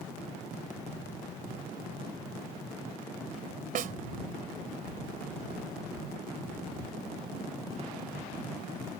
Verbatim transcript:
(no speech)